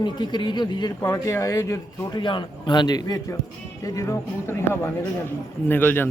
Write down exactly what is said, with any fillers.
ਨਿੱਕੀ crease ਹੁੰਦੀ ਜਿਹੜੀ ਪਲ ਕੇ ਆਏ ਜੇ ਟੁੱਟ ਜਾਣ ਹਾਂਜੀ ਵਿੱਚ ਤੇ ਜਦੋਂ ਕਬੂਤਰ ਦੀ ਹਵਾ ਨਿਕਲ ਜਾਂਦੀ ਨਿਕਲ ਜਾਂਦੀ